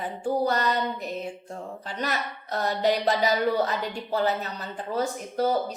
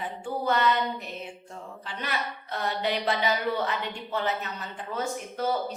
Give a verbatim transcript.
bantuan gitu. Karena e, daripada lu ada di pola nyaman terus, itu